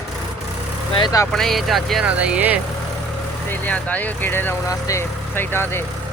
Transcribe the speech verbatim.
ਵੈਸੇ ਤਾਂ ਆਪਣੇ ਇਹ ਚਾਚੇ ਹਰਾਂ ਦਾ ਹੀ ਇਹ ਤੇ ਲਿਆਂਦਾ ਸੀ ਕੀੜੇ ਲਾਉਣ ਵਾਸਤੇ ਸਾਈਡਾਂ ਤੇ